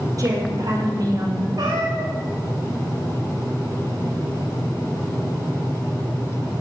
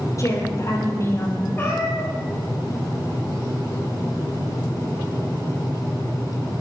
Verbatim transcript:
Jared tagged me on